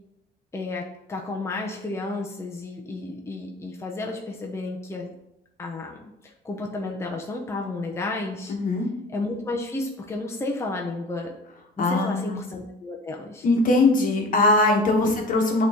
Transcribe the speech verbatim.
é, acalmar as crianças e, e, e, e fazer elas perceberem que o comportamento delas não estavam legais, uhum. é muito mais difícil, porque eu não sei falar a língua, não ah. sei falar cem por cento da língua delas. Entendi. Ah, então você trouxe uma